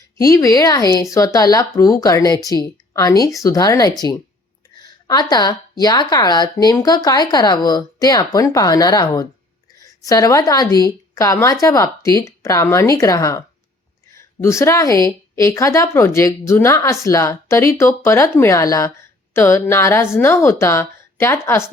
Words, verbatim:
ही वेळ आहे स्वतःला प्रूव्ह करण्याची आणि सुधारण्याची. आता या काळात नेमकं काय करावं ते आपण पाहणार आहोत. सर्वात आधी कामाच्या बाबतीत प्रामाणिक राहा. दुसरा आहे, एखादा प्रोजेक्ट जुना असला तरी तो परत मिळाला तर नाराज न होता त्यात असणाऱ्या